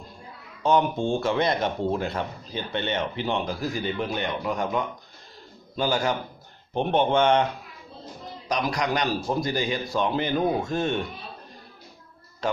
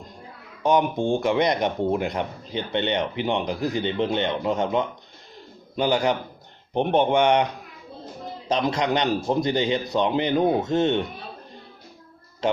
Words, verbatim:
อ้อมปูกับแวกกับปูนะครับเฮ็ดไปแล้วพี่น้องก็คือสิได้เบิ่งแล้วเนาะครับเนาะนั่นแหละครับผมบอกว่าตำครั้งนั้นผมสิได้เฮ็ดสองเมนูคือ